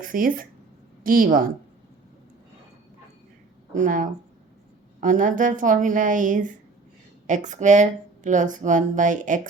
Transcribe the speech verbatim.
is given. Now another formula is x square plus one by x